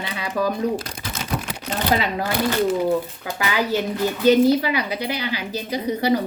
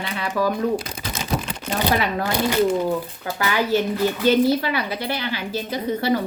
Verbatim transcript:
นะคะพร้อมลูกน้องฝรั่งน้อยนี่อยู่ป๊าป๊าเย็นเย็นเย็นนี้ฝรั่งก็จะได้อาหารเย็นก็คือขนม